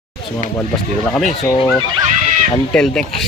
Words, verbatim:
So mga balbas, dito na kami. So until next